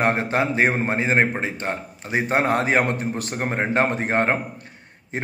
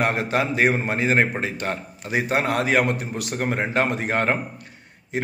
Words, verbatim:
ஆகத்தான் தேவன் மனிதனை படைத்தார். அதைத்தான் ஆதியாகமத்தின் புஸ்தகம் இரண்டாம் அதிகாரம்